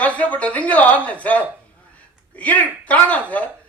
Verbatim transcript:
கஷ்டப்பட்டதுங்களா ஆடினேன் sir. இரு காணா sir.